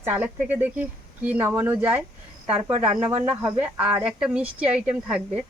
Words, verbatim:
চালের থেকে দেখি কি নামানো যায়, তারপর রান্নাবান্না হবে। আর একটা মিষ্টি আইটেম থাকবে,